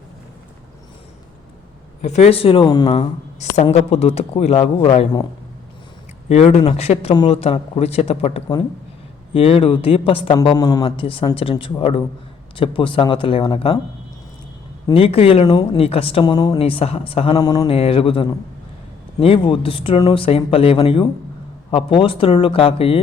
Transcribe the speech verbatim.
ఎఫెసులో ఉన్న సంఘపు దూతకు ఇలాగూ వ్రాయము. ఏడు నక్షత్రములు తన కుడి చేత పట్టుకొని ఏడు దీపస్తంభముల మధ్య సంచరించువాడు చెప్పు సంగతులేవనగా, నీ క్రియలను, నీ కష్టమును, నీ సహ సహనమును నేను ఎరుగుదును. నీవు దుష్టులను సహింపలేవనియు అపోస్తలులు కాకయే